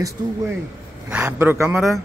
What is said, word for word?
Es tú, güey. Ah, pero cámara.